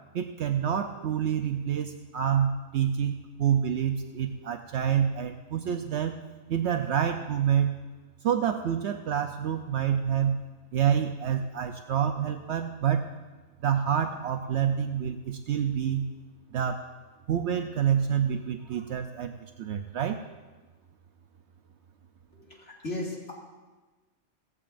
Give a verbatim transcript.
It cannot truly replace a teaching who believes in a child and pushes them in the right moment. So the future classroom might have A I as a strong helper, but the heart of learning will still be the human connection between teachers and students, right? Yes,